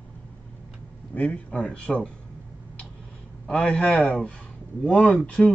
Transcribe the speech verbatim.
Maybe? Alright, so I have one, two,